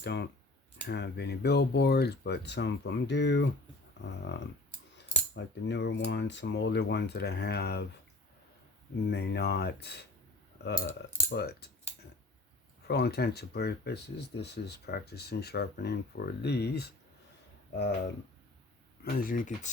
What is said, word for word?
don't have any billboards, but some of them do. Um, like the newer ones, some older ones that I have may not. Uh, but for all intents and purposes, this is practicing sharpening for these. Um, as you can